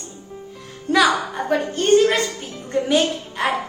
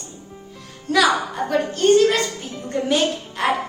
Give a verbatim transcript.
Now, I've got an easy recipe you can make at